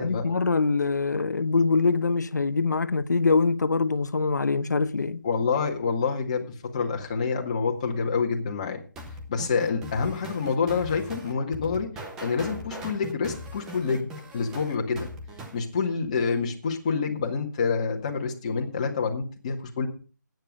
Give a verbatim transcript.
ديك بقى. مرة ال- البوش بول ليج ده مش هيجيب معاك نتيجة، وانت برضه مصمم عليه مش عارف ليه. والله والله جاب الفترة الأخرانية قبل ما بطل، جاب قوي جدا معايا. بس الأهم حاجة في الموضوع اللي أنا شايفه من وجهة نظري إن لازم بوش بول ليج ريست بوش بول ليج. الأسبوع بيبقى كده، مش بول آه، مش بوش بول ليج بعدين ت- تعمل ريست يومين ثلاثة بعدين تديها بوش بول.